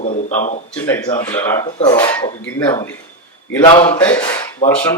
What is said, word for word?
గలుగుతాము. చిన్న ఎగ్జాంపుల్ ఎలా అంటే ఒక గిన్నె ఉంది, ఇలా ఉంటే వర్షం